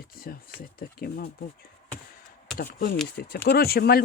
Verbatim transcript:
Все-таки, мабуть. Так, поміститься. Коротше, малюю.